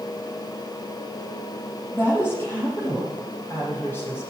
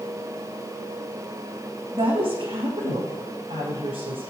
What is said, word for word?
That is capital, added her sister.